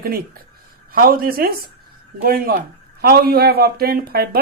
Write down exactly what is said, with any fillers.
technique, how this is going on, how you have obtained five by